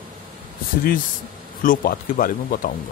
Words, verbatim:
Series flow path के बारे में बताऊंगा।